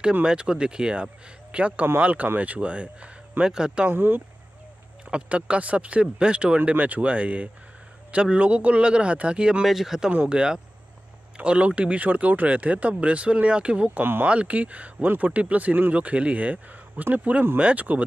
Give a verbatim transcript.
के मैच को देखिए आप, क्या कमाल का मैच हुआ है। मैं कहता हूँ अब तक का सबसे बेस्ट वनडे मैच हुआ है ये। जब लोगों को लग रहा था कि अब मैच ख़त्म हो गया और लोग टीवी छोड़ के उठ रहे थे, तब ब्रेसवेल ने आके वो कमाल की एक सौ चालीस प्लस इनिंग जो खेली है, उसने पूरे मैच को